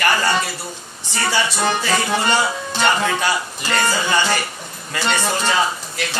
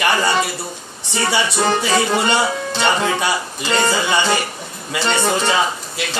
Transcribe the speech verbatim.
क्या लाके दूं? सीधा छूते ही बोला जा बेटा लेजर ला दे। मैंने सोचा कि